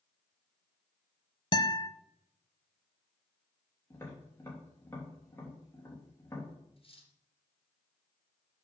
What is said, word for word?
(no speech)